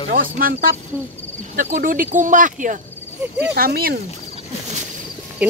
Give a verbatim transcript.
Terus mantap, teu kudu dikumbah ya. Vitamin.